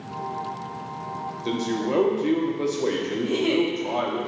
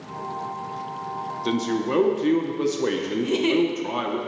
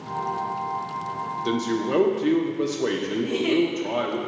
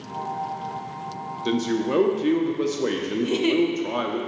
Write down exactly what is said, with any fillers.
Since you won't yield to persuasion, we'll try with